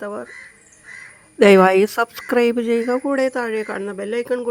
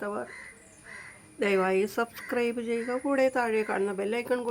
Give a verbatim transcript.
ചെയ്യാത്തവർ ദയവായി സബ്സ്ക്രൈബ് ചെയ്യുക. കൂടെ താഴെ കാണുന്ന ബെല്ലൈക്കൺ